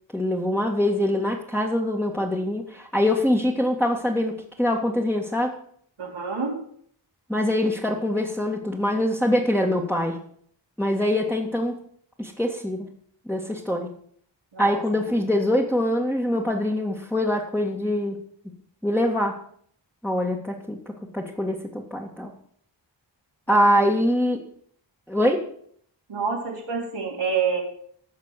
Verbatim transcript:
que ele levou uma vez ele na casa do meu padrinho. Aí eu fingi que não tava sabendo o que que tava acontecendo, sabe? Uhum. Mas aí eles ficaram conversando e tudo mais, mas eu sabia que ele era meu pai. Mas aí até então esqueci, né, dessa história. Nossa. Aí quando eu fiz dezoito anos, meu padrinho foi lá com ele de me levar. Olha, tá aqui pra, pra te conhecer teu pai e tal. Aí... Oi? Nossa, tipo assim, é...